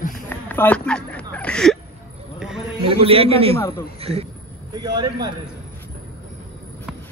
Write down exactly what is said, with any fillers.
मेरे को लिया कि नहीं? मार दो। और एक मार रहे